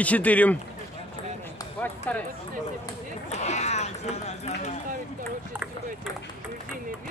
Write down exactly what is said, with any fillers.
четыре.